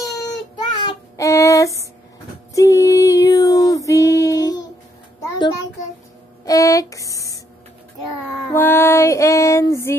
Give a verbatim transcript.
S T U V X Y and Z.